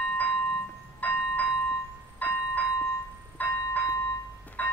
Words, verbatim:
(no speech)